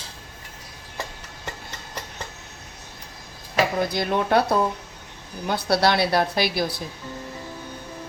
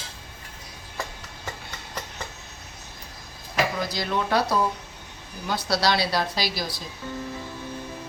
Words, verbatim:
આપણો જે લોટ હતો મસ્ત દાણેદાર થઈ ગયો છે.